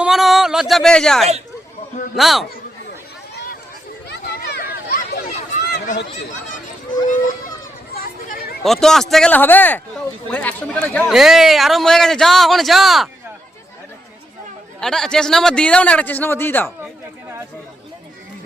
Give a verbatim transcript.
তোমারও লজ্জা পেয়ে যায় নাও কত আসতে গেলে হবে এই আরম্ভ হয়ে গেছে যা ওখানে যা একটা চেস নাম্বার দিয়ে দাও না একটা চেস নাম্বার দিয়ে দাও